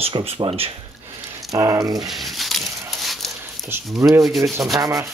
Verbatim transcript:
scrub sponge. Um, just really give it some hammer.